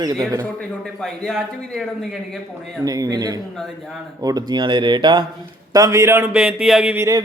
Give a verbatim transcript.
Rate ਛੋਟੇ ਛੋਟੇ ਪਾਈ ਦੇ ਅੱਜ ਵੀ ਰੇਟ ਨਿੱਕੇ ਨਿੱਕੇ ਪਾਉਣੇ ਆ ਪਹਿਲੇ ਫੋਨਾਂ ਦੇ ਜਾਣ ਉੜਦੀਆਂ ਵਾਲੇ ਰੇਟ ਆ। ਤਾਂ ਵੀਰਾਂ ਨੂੰ ਬੇਨਤੀ ਆ ਗਈ ਵੀਰੇ